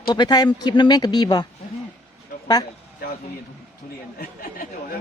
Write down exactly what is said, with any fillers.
ตัวไปถ่ายคลิปน้ำแมงกะบี้บ่ปะ